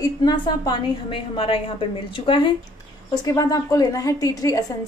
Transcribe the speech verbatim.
इतना सा पानी हमें हमारा यहाँ पे मिल चुका है। उसके बाद आपको लेना है टी ट्री एसेंस